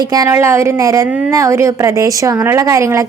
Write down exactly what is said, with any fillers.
കഴിക്കാനുള്ള ഒരു നിരന്ന ഒരു പ്രദേശം അങ്ങനെയുള്ള കാര്യങ്ങളൊക്കെ